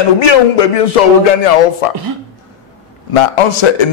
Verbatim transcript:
no bi ehun ba bi nso a wodwane a ofa na on say